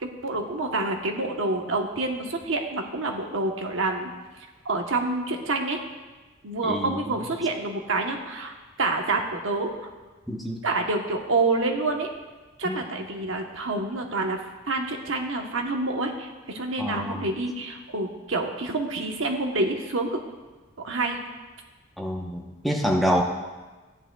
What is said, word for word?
cái bộ đồ cũ màu vàng là cái bộ đồ đầu tiên xuất hiện và cũng là bộ đồ kiểu làm ở trong truyện tranh ấy. Vừa ừ. ông ấy vừa xuất hiện được một cái nhá, cả dạp của tớ cả đều kiểu ồ lên luôn ấy. Chắc là tại vì là hầu như là toàn là fan truyện tranh hay là fan hâm mộ ấy, thế cho nên là à. hôm đấy đi ồ, kiểu cái không khí xem hôm đấy xuống cực hay. Ừ. Biết phần đầu